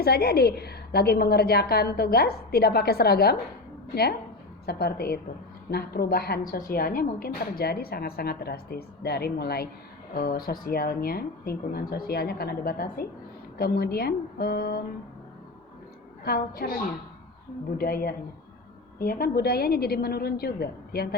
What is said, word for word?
saja di lagi mengerjakan tugas tidak pakai seragam, ya seperti itu. Nah, perubahan sosialnya mungkin terjadi sangat-sangat drastis dari mulai uh, sosialnya, lingkungan sosialnya karena dibatasi, kemudian um, culture-nya, budayanya. Iya kan, budayanya jadi menurun juga. Yang